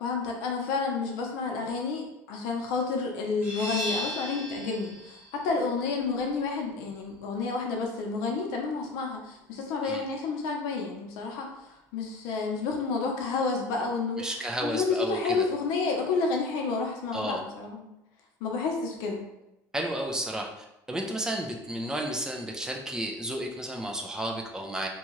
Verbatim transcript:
فهمتك، أنا فعلًا مش باسمع الأغاني عشان خاطر المغني، أنا باسمع أغاني بتعجبني، حتى الأغنية لمغني واحد يعني أغنية واحدة بس لمغني تمام هاسمعها، مش هاسمع باقي الأغاني عشان مش عاجباني يعني بصراحة مش مش باخد الموضوع كهوس بقى وإنه مش كهوس المغني بقى صوته حلو وكده. في أغنية يبقى كل أغانيه حلوة أروح أسمعه، لأ آه. بصراحة ما باحسش كده. حلو أوي الصراحة. طب أنتِ مثلًا بت من النوع اللي مثلًا بتشاركي ذوقِك مثلًا مع صحابِك أو مع